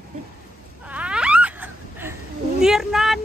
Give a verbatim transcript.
Nirnan